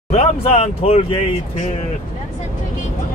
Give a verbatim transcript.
남산 톨게이트. 남산 톨게이트.